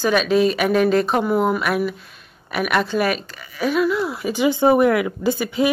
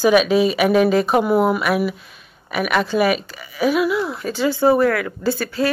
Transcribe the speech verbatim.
so that they, and then they come home and and act like, I don't know, it's just so weird. Dissipate.